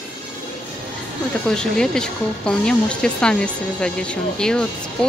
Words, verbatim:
Вот такую жилеточку вполне можете сами связать, девчонки. И вот